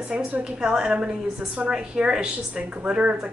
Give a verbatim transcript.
Same Smoky palette, and I'm going to use this one right here. It's just a glitter. It's like